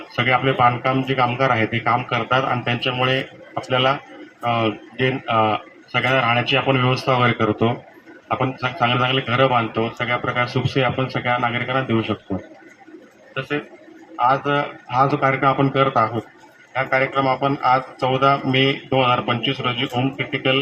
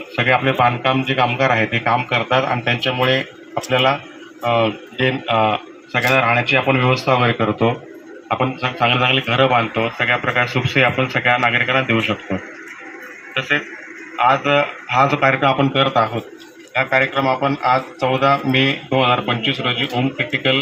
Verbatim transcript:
सगळे आपले बांधकाम जे कामगार आहेत ते काम करतात आणि त्यांच्यामुळे आपल्याला जे सगळ्यांना राहण्याची आपण व्यवस्था वगैरे करतो, आपण चांगले चांगले घरं बांधतो, सगळ्या प्रकारचे सुखसोयी आपण सगळ्या नागरिकांना देऊ शकतो. तसेच आज हा जो कार्यक्रम आपण करत आहोत, हा कार्यक्रम आपण आज चौदा मे दोन हजार पंचवीस रोजी होम क्रिटिकल